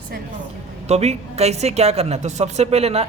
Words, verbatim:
तो अभी कैसे क्या करना है, तो सबसे पहले ना